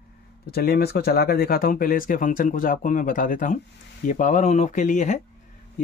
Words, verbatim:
तो चलिए मैं इसको चला कर दिखाता हूँ। पहले इसके फंक्शन कुछ आपको मैं बता देता हूँ। ये पावर ऑन ऑफ के लिए है,